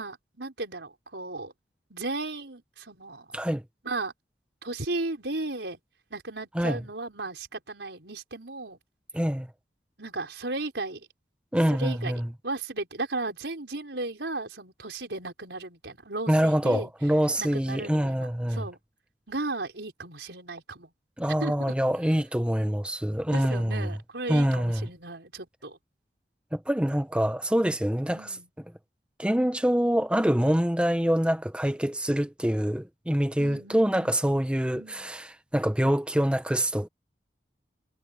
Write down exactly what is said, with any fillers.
あ、なんて言うんだろう、こう、全員、その、はい。まあ、年で亡くなっちはい。ゃうのは、まあ仕方ないにしても、ええ。なんか、それ以外、うん、それ以外うん、はすべて、だから全人類が、その年で亡くなるみたいな、老うん。なるほ衰でど。老亡くな衰。うん、るみたいな、うん、そう、がいいかもしれないかも。うん。ああ、いや、いいと思います。うですよね。ん。これういいかもしん。れない。ちょっと。やっぱりなんか、そうですよね。なんか、うん。現状ある問題をなんか解決するっていう意味でうんう言うと、ん。なんかそういう、なんか病気をなくすと